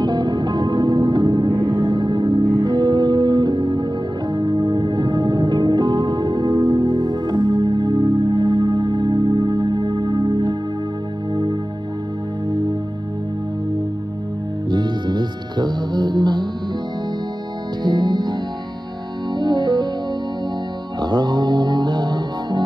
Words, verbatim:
These mist-covered mountains are home now.